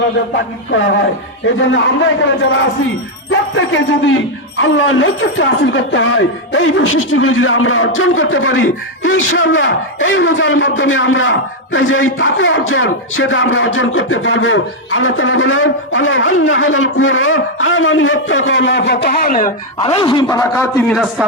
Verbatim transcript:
তাকিদ করা হয়। এই জন্য আমরা এখানে যারা আছি প্রত্যেকে যদি আল্লাহর নৈকট্য হাসিল করতে হয়, এই বৈশিষ্ট্যগুলো যদি আমরা অর্জন করতে পারি, ইনশাআল্লাহ এই রোজার মাধ্যমে আমরা তাই যে এই তাকওয়া অর্জন সেটা আমরা অর্জন করতে পারবো। আল্লাহ তাআলা বলেন আল্লাহ আন্না হালাল কুরা আমানু ওয়াত্তাকাল্লাহ ফাতাহানা আলাইহিম বারাকাতিন মিনাস